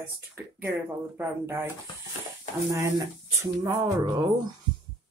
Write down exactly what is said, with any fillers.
Just get rid of all the brown dye. And then tomorrow